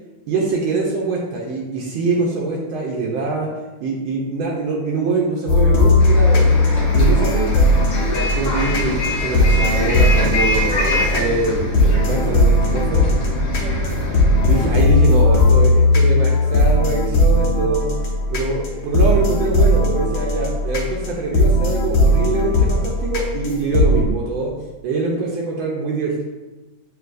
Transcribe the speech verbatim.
Y él se queda en su apuesta y, y sigue con su apuesta y le da y, y, na, y, no, y no, mueve, no se mueve nunca. Y en esa apuesta, ahí dije, no, esto es demasiado, esto, pero por un lado me encontré bueno, porque ya después se atrevió a hacer algo horriblemente fantástico y le dio lo mismo todo. Y ahí lo empecé a encontrar muy divertido.